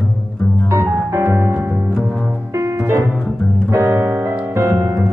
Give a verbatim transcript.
(no speech)